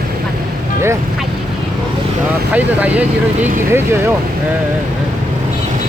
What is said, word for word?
예. 자, 가이드 다 얘기를 얘기를 해줘요. 예, 예, 예.